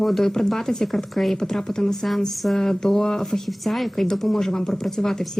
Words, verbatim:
Придбати ці картки і потрапити на сеанс до фахівця, який допоможе вам пропрацювати всі